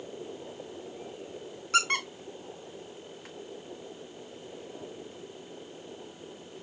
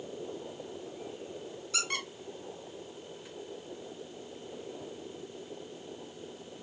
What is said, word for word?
(no speech)